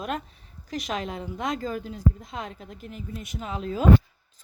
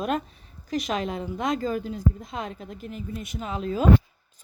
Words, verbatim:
Sonra kış aylarında gördüğünüz gibi de harika da yine güneşini alıyor.